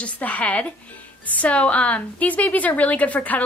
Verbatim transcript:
just the head. So um, these babies are really good for cuddling.